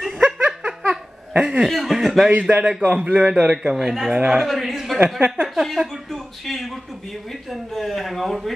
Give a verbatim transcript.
Now is that a compliment or a comment? That's not a release, but, but, but she is good to she is good to be with and uh, hang out with.